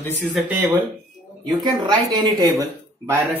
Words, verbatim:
This is the table. You can write any table by